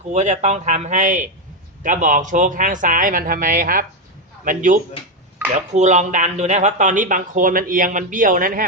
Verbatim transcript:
ครูก็จะต้องทำให้กระบอกโชว์ข้างซ้ายมันทำไมครับมันยุบเดี๋ยวครูลองดันดูนะเพราะตอนนี้บางโคนมันเอียงมันเบี้ยวนั้นฮะ